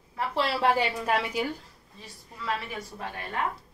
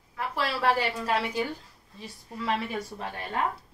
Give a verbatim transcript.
Ma prends un bagage pour me mettre juste pour me mettre sous bagage là.